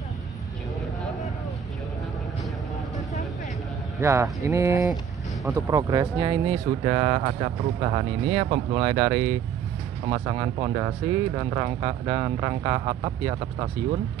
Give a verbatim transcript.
Ya, ini untuk progresnya ini sudah ada perubahan ini ya, mulai dari pemasangan pondasi dan rangka dan rangka atap di atap stasiun.